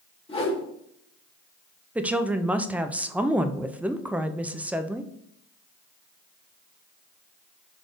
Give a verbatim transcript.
"The children must have someone with them," cried Missus Sedley.